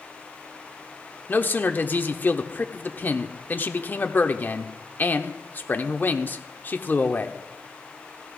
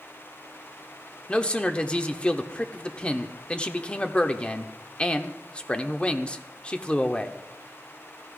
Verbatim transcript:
No sooner did Zizi feel the prick of the pin than she became a bird again, and, spreading her wings, she flew away.